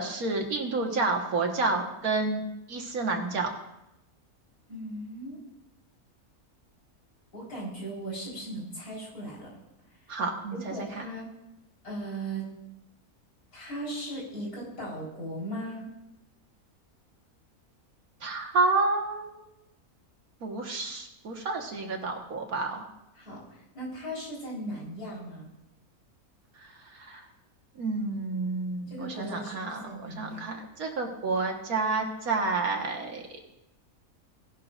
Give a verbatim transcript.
是印度教、佛教跟伊斯兰教。嗯，我感觉我是不是能猜出来了？好，你如猜猜看。果它，呃，它是一个岛国吗？它不是不算是一个岛国吧？好，那它是在南亚吗？嗯，这个国我想想家是不是在看啊，我想南亚？想看，这个国家在